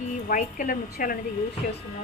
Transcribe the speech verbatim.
ఈ white colour ముత్యాలు అనేది యూజ్ చేస్తున్నాం.